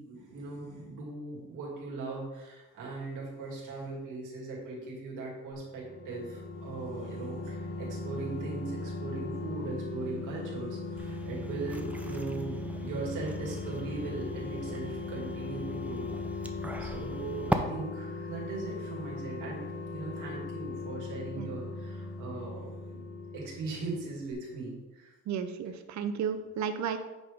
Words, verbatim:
you know, do what you love, and of course travel places that will give you that perspective, uh, you know, exploring things, exploring food, exploring cultures. It will, you know, your self discovery will in itself continue to grow. So I think that is it from my side. And you know, thank you for sharing your uh, experiences with me. Yes, yes. Thank you. Likewise.